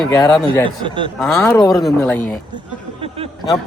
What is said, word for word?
കേറാന്ന് വിചാരിച്ചു. ആറ് ഓവർ നിന്ന് കളഞ്ഞേ. ഞാൻ